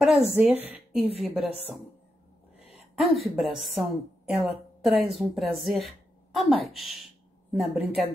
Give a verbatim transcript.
Prazer e vibração. A vibração, ela traz um prazer a mais na brincadeira.